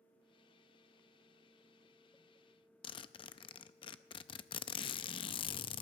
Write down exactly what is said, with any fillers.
(no speech)